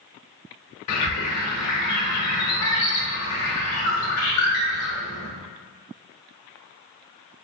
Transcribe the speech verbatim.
(no speech)